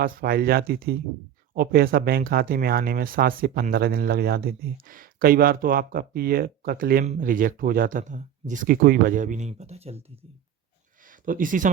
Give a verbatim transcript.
पास file जाती थी और पैसा बैंक खाते में आने में सात से पंद्रह दिन लग जाते थे। कई बार तो आपका पीएफ का क्लेम रिजेक्ट हो जाता था, जिसकी कोई वजह भी नहीं पता चलती थी। तो इसी समय